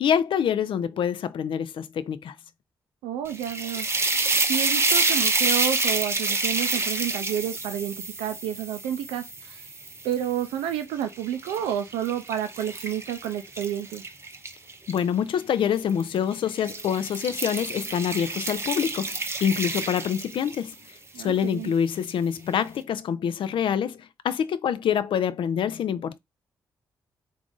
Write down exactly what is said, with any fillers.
Y hay talleres donde puedes aprender estas técnicas. Oh, ya veo. Y he visto que museos o asociaciones ofrecen talleres para identificar piezas auténticas, pero ¿son abiertos al público o solo para coleccionistas con experiencia? Bueno, muchos talleres de museos socia- o asociaciones están abiertos al público, incluso para principiantes. Ah, qué Suelen bien. incluir sesiones prácticas con piezas reales, así que cualquiera puede aprender sin importar.